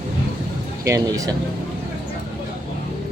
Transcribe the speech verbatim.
Yan, isa.